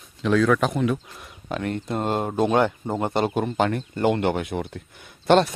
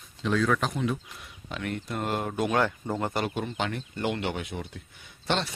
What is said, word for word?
याला युरिया टाकून देऊ आणि इथं डोंगळा आहे, डोंगळा चालू करून पाणी लावून द्यावं पाहिजे वरती. चला